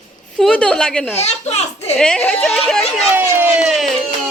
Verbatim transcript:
ফুদও লাগে না।